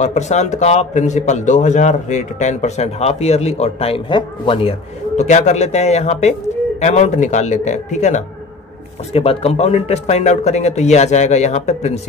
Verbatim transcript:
और प्रशांत का प्रिंसिपल दो हज़ार, rate ten percent half yearly और टाइम है वन ईयर। तो क्या कर लेते हैं यहाँ पे अमाउंट निकाल लेते हैं, ठीक है ना। उसके बाद कंपाउंड इंटरेस्ट फाइंड आउट करेंगे तो ये आ जाएगा यहाँ पे प्रिंसिपल।